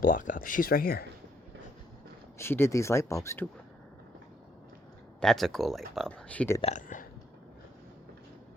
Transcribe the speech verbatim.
block up. She's right here. She did these light bulbs too. That's a cool light bulb. She did that.